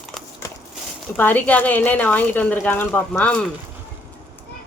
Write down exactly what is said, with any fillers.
இப்போ ஹரிக்காக என்னென்ன வாங்கிட்டு வந்திருக்காங்கன்னு பார்ப்போமா?